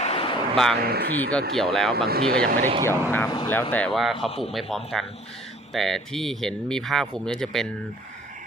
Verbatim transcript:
บางที่ก็เกี่ยวแล้วบางที่ก็ยังไม่ได้เกี่ยวนะครับแล้วแต่ว่าเขาปลูกไม่พร้อมกันแต่ที่เห็นมีผ้าคลุมนี้จะเป็น